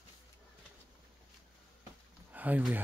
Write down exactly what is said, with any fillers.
Hi, we have